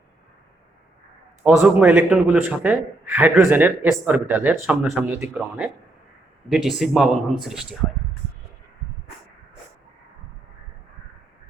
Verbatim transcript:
অযুগ্ম ইলেকট্রনগুলোর সাথে হাইড্রোজেনের এস অরবিটালের সামনাসামনি অতিক্রমণে দুইটি সিগমা বন্ধন সৃষ্টি হয়।